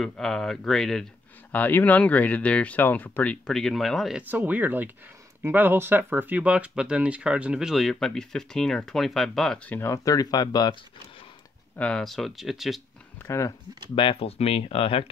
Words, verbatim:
uh, graded. Uh, even ungraded, they're selling for pretty pretty good money. A lot of, it's so weird. Like, you can buy the whole set for a few bucks, but then these cards individually, it might be fifteen or twenty-five bucks. You know, thirty-five bucks. Uh, so it, it just kind of baffles me. Uh, Hector.